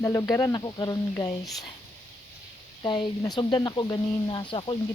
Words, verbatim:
nalugaran ako karon guys kay nasugdan ako ganina, so ako